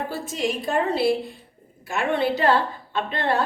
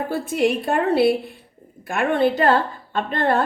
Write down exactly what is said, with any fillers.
করছি এই কারণে কারণ এটা আপনারা